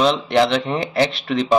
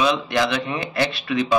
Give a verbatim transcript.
याद रखेंगे x to the power